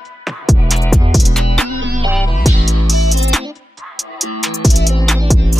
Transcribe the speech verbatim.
(no speech)